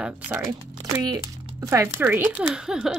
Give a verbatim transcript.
uh, sorry, three five three.